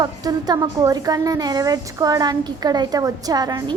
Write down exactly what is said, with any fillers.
భక్తులు తమ కోరికలను నెరవేర్చుకోవడానికి ఇక్కడైతే వచ్చారని